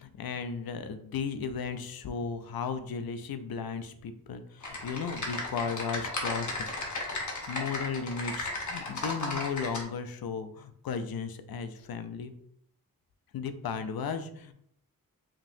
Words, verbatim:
And uh, these events show how jealousy blinds people. You know, if Kaurvas crossed moral limits, they no longer saw cousins as family. The Pandavas